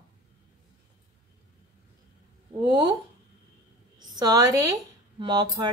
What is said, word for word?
उ सरे म फला